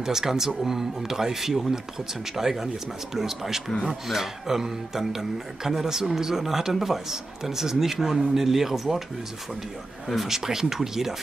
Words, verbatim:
das Ganze um, um dreihundert, vierhundert Prozent steigern, jetzt mal als blödes Beispiel, ne? Ja. ähm, dann, dann kann er das irgendwie so, dann hat er einen Beweis. Dann ist es nicht nur eine leere Worthülse von dir. Weil mhm. Versprechen tut jeder.